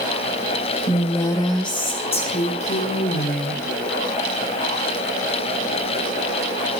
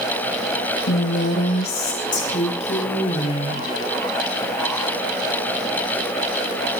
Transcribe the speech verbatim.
Let us take you away.